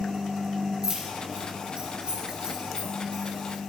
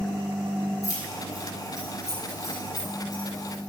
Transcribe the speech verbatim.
(no speech)